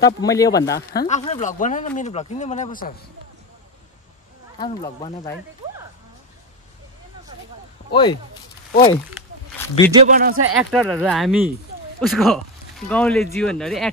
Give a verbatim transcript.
तब मैले यो भन्दा आफ्नो भ्लग बना न मेरो भ्लग किन बनाए बस आफ्नो भ्लग बना भाइ ओइ ओइ भिडियो बनाउँछ एक्टरहरु हामी उसको गाउँले जीवनहरु